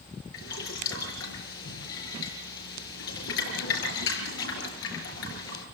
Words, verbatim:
(no speech)